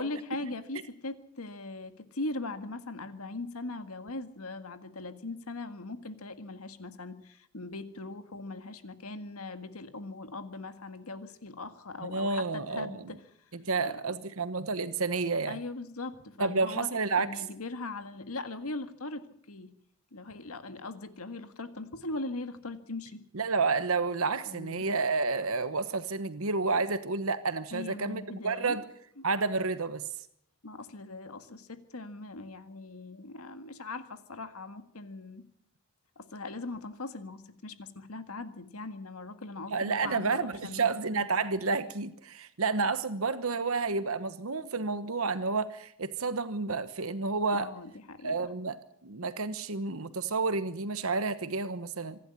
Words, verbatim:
اقول لك حاجه، في ستات آه، كتير بعد مثلا أربعين سنه جواز، آه، بعد ثلاثين سنه ممكن تلاقي ملهاش مثلا بيت تروح، وملهاش مكان، آه، بيت الام والاب مثلا اتجوز فيه الاخ او او حتى اه، اتهد. انت قصدك على النقطة الإنسانية ايوه يعني. بالظبط، طب فاللي لو هو حصل يعني العكس؟ يجبرها على، لا لو هي اللي اختارت اوكي. لو هي، لا قصدك لو هي اللي اختارت تنفصل ولا اللي هي اللي اختارت تمشي؟ لا، لو لو العكس، ان هي آه، وصل سن كبير وعايزة تقول لا انا مش عايزة هي من اكمل، البدايه، مجرد عدم الرضا بس. ما اصل اصل الست م- يعني مش عارفه الصراحه، ممكن اصل لازم هتنفصل، ما هو الست مش مسموح لها تعدد يعني، انما الراجل انا قصدي لا يدافع انا عن نفسه فاهمه، مش قصدي عشان. انها تعدد، لا اكيد. لا انا اقصد برضه هو هيبقى مظلوم في الموضوع، ان هو اتصدم في ان هو اه دي حقيقه. آم، ما كانش متصور ان دي مشاعرها تجاهه مثلا.